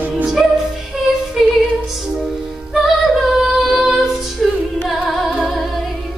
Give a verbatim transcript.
If he feels my love tonight,